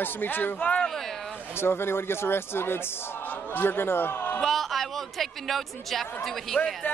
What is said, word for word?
Nice to meet you. So if anyone gets arrested, it's you're gonna. Well, I will take the notes, and Jeff will do what he can.